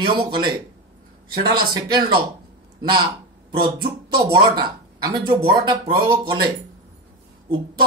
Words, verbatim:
नियम कले सेटा सेकेंड लॉ ना प्रयुक्त बलटा आम जो बलटा प्रयोग कले उक्त